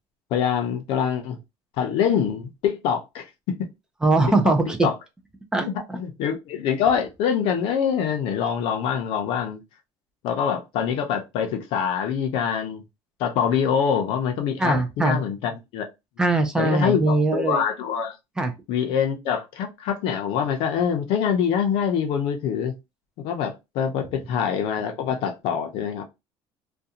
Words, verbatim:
พยายามกำลังหัดเล่น TikTok อ๋อโอเค TikTok เดี๋ยวเดี๋ยวก็เล่นกันเอ้ยไหนลองลองบ้างลองบ้างแล้วก็แบบตอนนี้ก็แบบไปศึกษาวิธีการตัดต่อวีดีโอเพราะมันก็มีแอค่ะปที่น่าสค่ะนใจแหละอ่าตอใช่นนี้ก็ใช้อยู่มีสองตัวเยอะเลยตัว ค่ะ วี เอ็น กับ CapCut เนี่ยผมว่ามันก็เออมันใช้งานดีนะง่ายดีบนมือถือแล้วก็แบบไปไปไปถ่ายมาแล้วก็มาตัดต่อใช่ไหมครับ